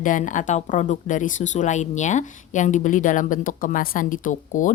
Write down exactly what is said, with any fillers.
dan atau produk dari susu lainnya yang dibeli dalam bentuk kemasan di toko.